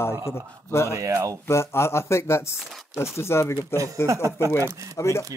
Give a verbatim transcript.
Uh, but, but I, I think that's that's deserving of the of the, of the win. I mean.